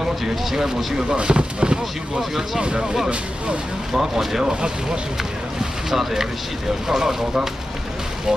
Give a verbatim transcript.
我一个一千块无收就讲，收无收啊钱啦，迄种麻烦了哦。三地还是四地，到到初工。